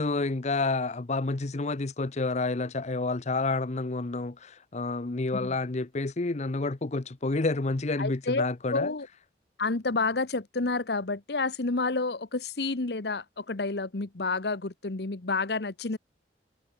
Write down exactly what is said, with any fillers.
ఇంకా అబ్బా! మంచి సినిమా తీసుకొచ్చావురా! ఇలా చ ఇవాళ చాలా ఆనందంగా ఉన్నాం. ఆహ్, నీ వల్ల హ్మ్. అని జెప్పేసి నన్ను గూడా కొంచెం పొగిడారు. మంచిగా అయితే అనిపించింది నాకు ఇప్పుడు కూడా. అంత బాగా చెప్తున్నారు కాబట్టి, ఆ సినిమాలో ఒక సీన్ లేదా ఒక డైలాగ్ మీకు బాగా గుర్తుండి, మీకు బాగా నచ్చిన